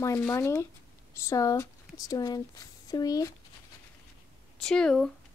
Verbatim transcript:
my money. So let's do it in three, two,